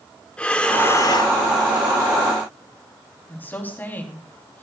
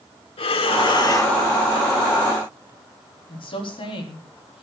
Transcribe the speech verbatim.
And so saying,